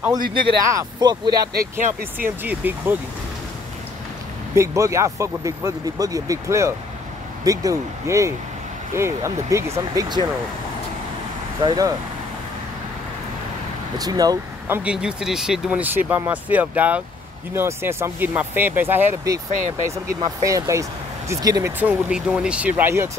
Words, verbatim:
Only nigga that I fuck without that camp is C M G and Big Boogie. Big Boogie, I fuck with Big Boogie. Big Boogie a big player. Big dude, yeah. Yeah, I'm the biggest. I'm the big general. Straight up. But you know, I'm getting used to this shit, doing this shit by myself, dog. You know what I'm saying? So I'm getting my fan base. I had a big fan base. I'm getting my fan base, just getting them in tune with me doing this shit right here.